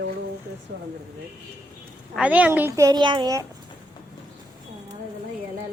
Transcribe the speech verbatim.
எவ்வளோ பெருசு வளர்ந்துருக்குது, அதே எங்களுக்கு தெரியாமே. அதனால் இதெல்லாம் இலை